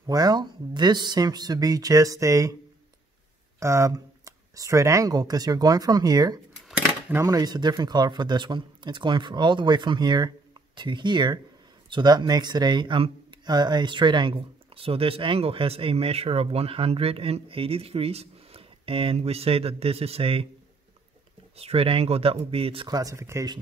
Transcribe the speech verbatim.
Well, this seems to be just a uh, straight angle, because you're going from here, and I'm going to use a different color for this one. It's going for all the way from here to here, so that makes it a, um, a, a straight angle. So this angle has a measure of one hundred eighty degrees, and we say that this is a straight angle. That would be its classification.